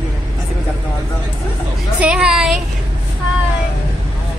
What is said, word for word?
Say hi. Hi.